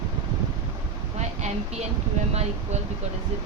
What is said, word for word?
Why M P and Q M are equal? Because it